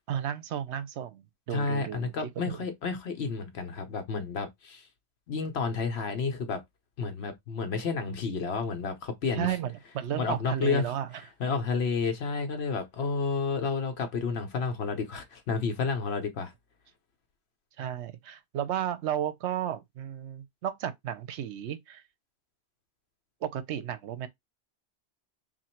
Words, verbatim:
เออ ร่างทรง ร่างทรง ดใช่ อัู นนั้นๆ ก็ไม่ค่อย พี่ก็ดู ไม่ค่อยอินเหมือนกันครับ แบบเหมือนแบบยิ่งตอนท้าย ๆ นี่คือแบบ เหมือนแบบ เหมือนไม่ใช่หนังผีแล้วอะ เหมือนแบบเขาเปลี่ยใชน ่ เหมือน เหมือนเริ่เหมือนออกนมออกทอกะเลเรื่อง แล้วอะ เหมือนออกทะเล ใช่ ก็เลยแบบ เออ เรา เรากลับไปดูหนังฝรั่งของเราดี กว่า หนังผีฝรั่งของเราดีกว่า ใช่ เราว่า เราก็ อืม นอกจากหนังผี ปกติหนังโรแมน